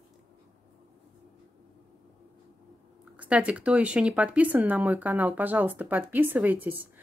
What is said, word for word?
Кстати, кто еще не подписан на мой канал, пожалуйста, подписывайтесь.